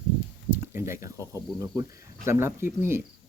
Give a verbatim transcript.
อย่างใดก็ขอขอบคุณขอบคุณสำหรับคลิปนี้